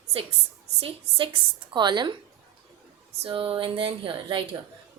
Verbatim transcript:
six. See, sixth column. So and then here, right here,